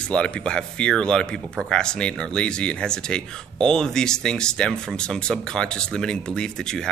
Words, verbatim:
A lot of people have fear, a lot of people procrastinate and are lazy and hesitate. All of these things stem from some subconscious limiting belief that you have.